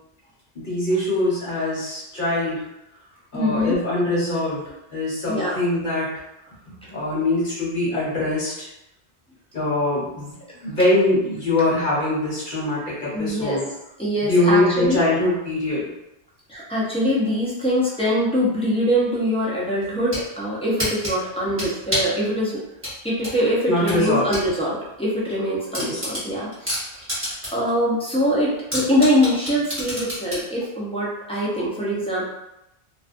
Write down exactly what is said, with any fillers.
these issues as child, uh, Mm-hmm. if unresolved, is Yeah. something that uh, needs to be addressed uh, when you are having this traumatic episode Yes. Yes. during the Actually, childhood period. actually, these things tend to bleed into your adulthood uh, if it is not unres- uh, if it is it if, if it Not remains resolved. unresolved. If it remains unresolved, yeah. Um, so it in the initial stage itself, if what I think, for example,